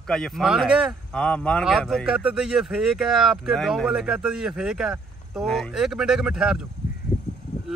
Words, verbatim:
का ये मान गए? हाँ मान गए। आप तो कहते थे ये फेक है, आपके गांव वाले कहते थे ये फेक है, तो एक मिनट एक मिनट ठहर जाओ।